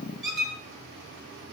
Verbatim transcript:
(no speech)